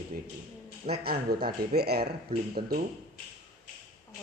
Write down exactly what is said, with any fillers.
D P D. Nek anggota D P R belum tentu